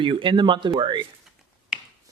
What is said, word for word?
you in the month of February.